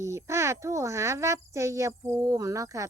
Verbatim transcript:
ผ้าโทรหารับชัยภูมิเนาะค่ะ